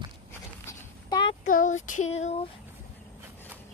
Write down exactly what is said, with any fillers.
That goes to